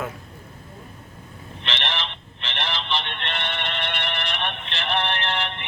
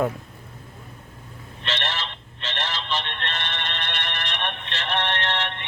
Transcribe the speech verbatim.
بلى بلى قد جاءتك آياتي